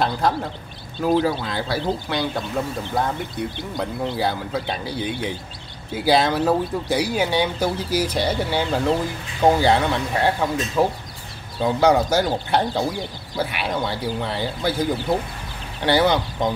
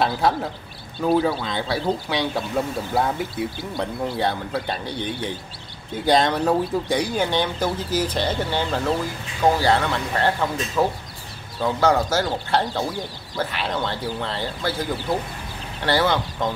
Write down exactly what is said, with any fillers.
Thằng Khánh nữa, nuôi ra ngoài phải thuốc men tùm lum tùm la, biết chịu chứng bệnh con gà mình phải cần cái gì cái gì. Chứ gà mình nuôi tôi chỉ với anh em, tôi sẽ chia sẻ cho anh em là nuôi con gà nó mạnh khỏe không dùng thuốc. Còn bao đầu tới là một tháng tuổi mới thả ra ngoài trường ngoài á, mới sử dụng thuốc. Anh em hiểu không? Còn